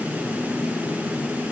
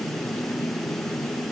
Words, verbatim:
(no speech)